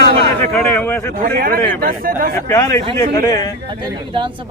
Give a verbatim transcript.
खड़े हैं वैसे थोड़े खड़े हैं, प्यार है इसलिए खड़े हैं।